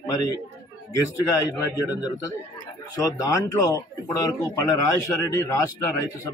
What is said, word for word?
మరి గెస్ట్గా ఇన్వైట్ చేయడం జరుగుతుంది. సో దాంట్లో ఇప్పటివరకు పల్లె రాజేశ్వర రెడ్డి రాష్ట్ర రైతు